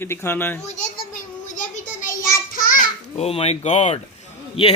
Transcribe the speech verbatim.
दिखाना है। मुझे तो मुझे भी तो नहीं याद था। Oh my God. ये